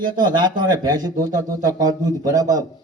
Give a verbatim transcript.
એ તો રાતો રે ભેંસ દોતા દોતા દૂધ બરાબર